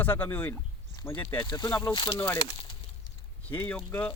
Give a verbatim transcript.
कसा कमी होईल, म्हणजे त्याच्यातून आपलं उत्पन्न वाढेल, हे योग्य